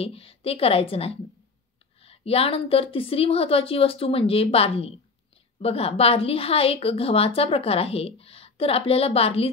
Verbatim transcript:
ते करायचं नाही. यानंतर तिसरी महत्त्वाची वस्तू म्हणजे बार्ली. बघा, बार्ली हा एक गव्हाचा प्रकार आहे. तर आपल्याला बार्ली